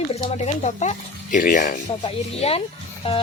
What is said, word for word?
bersama dengan Bapak Irian. Bapak Irian.